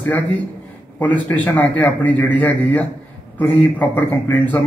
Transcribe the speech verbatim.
कि police station आके अपनी जिहड़ी हैगी आ तुसीं प्रॉपर कंप्लेंट